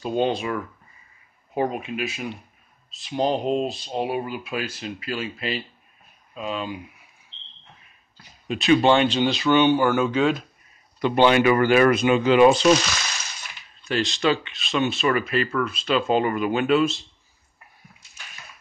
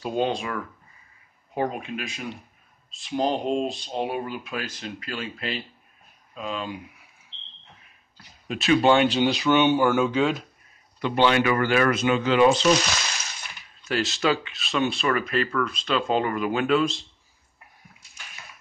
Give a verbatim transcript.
The walls are horrible condition, small holes all over the place in peeling paint. Um, the two blinds in this room are no good. The blind over there is no good also. They stuck some sort of paper stuff all over the windows.